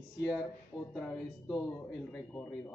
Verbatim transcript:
iniciar otra vez todo el recorrido.